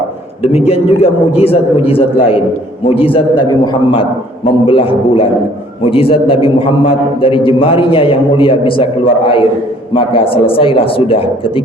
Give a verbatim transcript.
Demikian juga mujizat-mujizat lain. Mujizat Nabi Muhammad membelah bulan, mujizat Nabi Muhammad dari jemarinya yang mulia bisa keluar air, maka selesailah sudah ketika